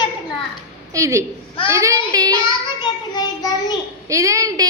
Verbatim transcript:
ఇది ఇదేంటి ఇదేంటి